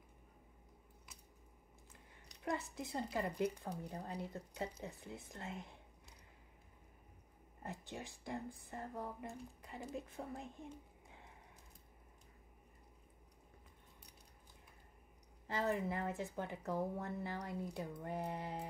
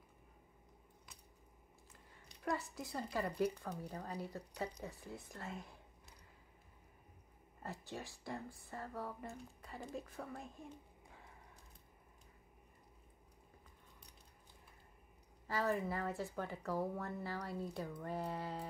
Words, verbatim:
Plus, this one kind of big for me though. I need to cut at least like adjust them, several of them kind of big for my hand. Oh, now I just bought a gold one. Now I need a red.